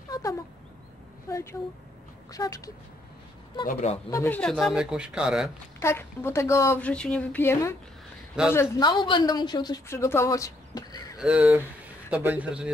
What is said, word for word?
A tam poleciały krzaczki. No, dobra, wymyślcie nam jakąś karę. Tak, bo tego w życiu nie wypijemy. Może znowu będę musiał coś przygotować. Yy, to będzie, że nie